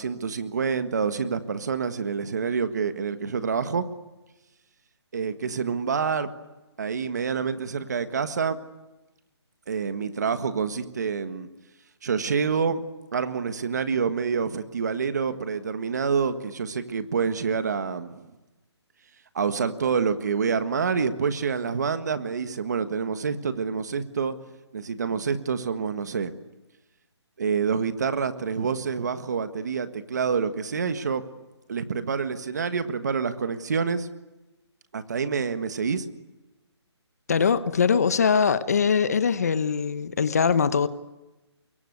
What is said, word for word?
ciento cincuenta, doscientas personas en el escenario que, en el que yo trabajo, eh, que es en un bar, ahí medianamente cerca de casa. Eh, mi trabajo consiste en, yo llego, armo un escenario medio festivalero, predeterminado, que yo sé que pueden llegar a, a usar todo lo que voy a armar, y después llegan las bandas, me dicen, bueno, tenemos esto, tenemos esto, necesitamos esto, somos, no sé, Eh, dos guitarras, tres voces, bajo, batería, teclado, lo que sea, y yo les preparo el escenario, preparo las conexiones. ¿Hasta ahí me, me seguís? Claro, claro, o sea, eh, eres el, el que arma todo.